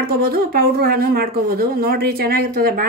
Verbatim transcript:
ಮಾಡ್ಕೋಬಹುದು, ಪೌಡ್ರು ಮಾಡ್ಕೋಬಹುದು. ನೋಡ್ರಿ ಚೆನ್ನಾಗಿರ್ತದೆ.